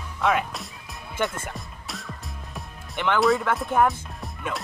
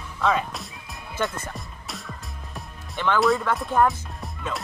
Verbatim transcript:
Alright, check this out. Am I worried about the Cavs? No.